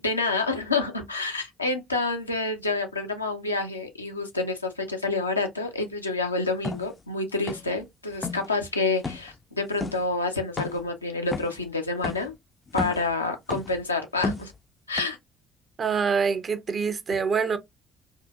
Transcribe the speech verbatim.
de nada. Entonces yo había programado un viaje y justo en estas fechas salía barato. Entonces yo viajo el domingo, muy triste. Entonces capaz que de pronto hacemos algo más bien el otro fin de semana para compensar. Ah, Ay, qué triste. Bueno.